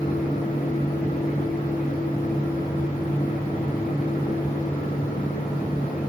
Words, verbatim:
(no speech)